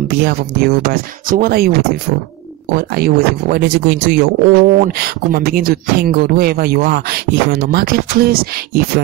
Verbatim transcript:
on behalf of the Yorubas. So what are you waiting for? What are you waiting for? Why don't you go into your own room and begin to thank God wherever you are? If you're in the marketplace, if you're